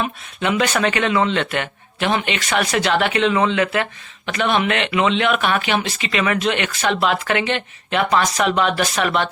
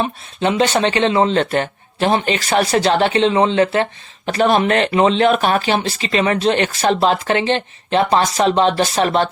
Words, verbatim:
हम लंबे समय के लिए लोन लेते हैं, जब हम एक साल से ज्यादा के लिए लोन लेते हैं, मतलब हमने लोन लिया और कहा कि हम इसकी पेमेंट जो एक साल बाद करेंगे या पांच साल बाद, दस साल बाद,